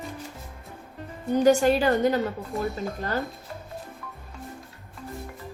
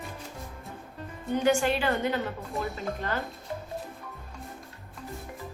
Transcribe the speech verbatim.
இந்த சைடை வந்து நம்ம இப்போ ஃபோல்ட் பண்ணிக்கலாம்.